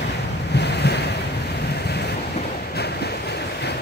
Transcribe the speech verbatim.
(no speech)